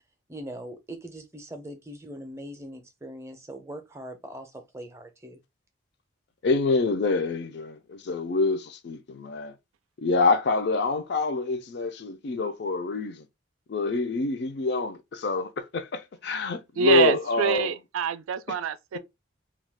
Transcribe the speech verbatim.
You know, it could just be something that gives you an amazing experience. So work hard, but also play hard too. Amen to that, Adrian. It's that wisdom speaking, man. Yeah, I call it. I don't call it international keto for a reason. Look, he he, he be on it. So, Yeah, look, um, straight. I just want to say